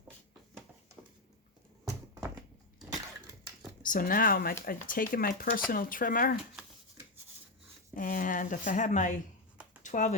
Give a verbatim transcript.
So now my, I've taken my personal trimmer, and if I have my twelve